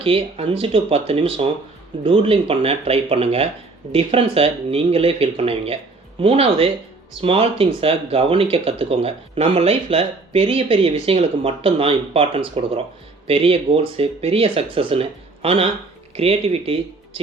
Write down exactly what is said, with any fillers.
அஞ்சு டு பத்து நிமிஷம் டூட்லிங் பண்ண ட்ரை பண்ணுங்கள். டிஃப்ரென்ஸை நீங்களே ஃபீல் பண்ணுவீங்க. மூணாவது, ஸ்மால் திங்ஸை கவனிக்க கற்றுக்கோங்க. நம்ம லைஃப்பில் பெரிய பெரிய விஷயங்களுக்கு மட்டும்தான் இம்பார்ட்டன்ஸ் கொடுக்குறோம், பெரிய கோல்ஸு, பெரிய சக்ஸஸ்ன்னு. ஆனால் க்ரியேட்டிவிட்டி